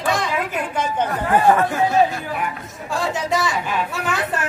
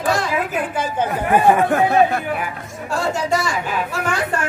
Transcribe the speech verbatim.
ได้ได้ได้ได้เออจะได้มาไม้ใส่